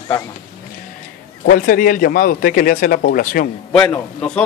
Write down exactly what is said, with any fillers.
fantasma. ¿Cuál sería el llamado usted que le hace a la población? Bueno, nosotros